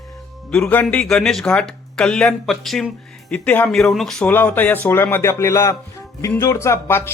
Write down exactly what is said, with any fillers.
दुर्गांडी गणेश घाट कल्याण पश्चिम इथे हा मिरवणूक सोहळा होता. या सोहळ्यामध्ये आपल्याला बिंजोडचा बादशाह